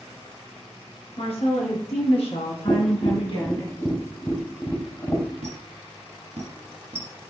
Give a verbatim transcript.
Marcella ettiğin de schau, keinem keiner geldi.